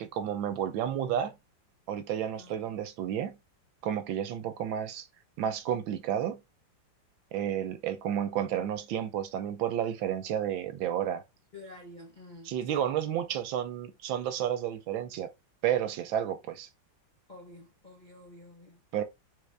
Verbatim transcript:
que como me volví a mudar, ahorita ya no estoy donde estudié, como que ya es un poco más, más complicado el, el como encontrarnos tiempos, también por la diferencia de, de hora. De horario. Mm, Sí, digo, no es mucho, son, son dos horas de diferencia, pero si es algo, pues. obvio, obvio, obvio, obvio.